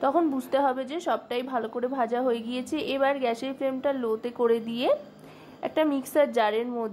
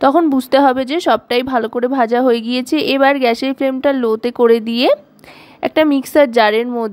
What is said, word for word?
তখন বুঝতে হবে যে সবটাই ভালো করে ভাজা হয়ে গিয়েছে। এবার গ্যাসের ফ্লেমটা লোতে করে দিয়ে একটা মিক্সার জারের মধ্যে